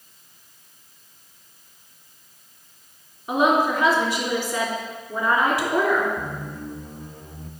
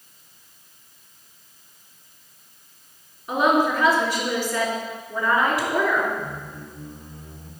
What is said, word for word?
Alone with her husband, she would have said, "What ought I to order?"